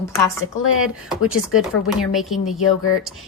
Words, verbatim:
plastic lid, which is good for when you're making the yogurt